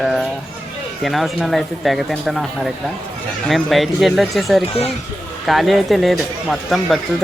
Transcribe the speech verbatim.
తినవలసిన వాళ్ళు అయితే తెగ తింటూనే ఉంటున్నారు ఇక్కడ. మేము బయటికి వెళ్ళి వచ్చేసరికి ఖాళీ అయితే లేదు, మొత్తం భక్తులతో